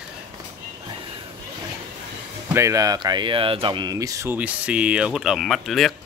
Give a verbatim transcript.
Đây là cái dòng Mitsubishi hút ẩm mắt liếc